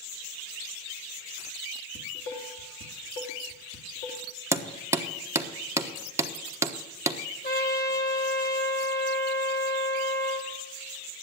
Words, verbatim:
(no speech)